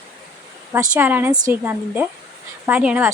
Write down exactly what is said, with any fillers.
വർഷ ആരാണ്? ശ്രീകാന്തിൻ്റെ ഭാര്യയാണ് വർഷ.